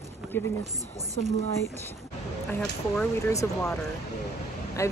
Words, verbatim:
giving us some light. I have four liters of water.